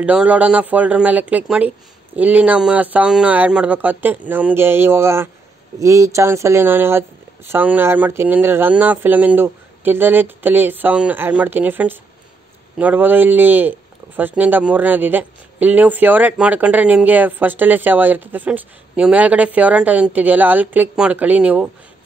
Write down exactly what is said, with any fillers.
Download ಅನ್ನೋ folder ಮೇಲೆ click ಮಾಡಿ ಇಲ್ಲಿ ನಮ್ಮ ಸಾಂಗ್ನ ಆ್ಯಡ್ ಮಾಡಬೇಕಾಗುತ್ತೆ. ನಮಗೆ ಇವಾಗ ಈ ಚಾನ್ಸಲ್ಲಿ ನಾನು ಯಾವ ಸಾಂಗ್ನ ಆ್ಯಡ್ ಮಾಡ್ತೀನಿ ಅಂದರೆ ರನ್ನ ಫಿಲಮಿಂದು ತಿದ್ದಲಿ ತಿದ್ದಲಿ ಸಾಂಗ್ನ ಆ್ಯಡ್ ಮಾಡ್ತೀನಿ ಫ್ರೆಂಡ್ಸ್. ನೋಡ್ಬೋದು ಇಲ್ಲಿ ಫಸ್ಟ್ನಿಂದ ಮೂರನೇದಿದೆ. ಇಲ್ಲಿ ನೀವು ಫೇವ್ರೇಟ್ ಮಾಡ್ಕೊಂಡ್ರೆ ನಿಮಗೆ ಫಸ್ಟಲ್ಲೇ ಸೇವ್ ಆಗಿರ್ತದೆ ಫ್ರೆಂಡ್ಸ್. ನೀವು ಮೇಲ್ಗಡೆ ಫೇವ್ರೇಟ್ ಅಂತಿದೆಯಲ್ಲ ಅಲ್ಲಿ ಕ್ಲಿಕ್ ಮಾಡ್ಕೊಳ್ಳಿ. ನೀವು